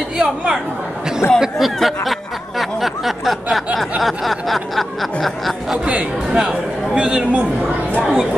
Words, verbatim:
Yeah, Martin. Okay, now, here's in the movie.